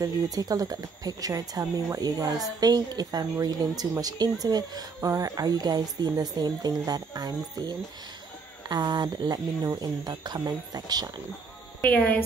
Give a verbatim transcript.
You take a look at the picture, tell me what you guys think, if I'm reading too much into it, or are you guys seeing the same thing that I'm seeing, and let me know in the comment section. Hey guys,